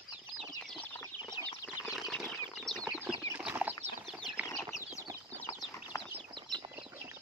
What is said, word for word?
(no speech)